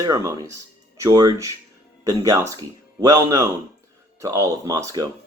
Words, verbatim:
ceremonies. George Bengalski, well known to all of Moscow.